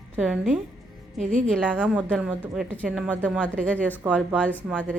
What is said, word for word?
చూడండి ఇది ఇలాగా ముద్దలు ముద్ద పెట్టి చిన్న ముద్ద మాదిరిగా చేసుకోవాలి, బాల్స్ మాదిరిగా.